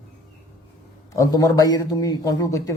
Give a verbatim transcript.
তোমার বাইরে তুমি কন্ট্রোল করতে